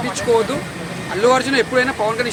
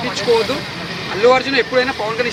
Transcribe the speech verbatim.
పట్టించుకోవద్దు. అల్లు అర్జున్ ఎప్పుడైనా పవన్ కళ్యాణ్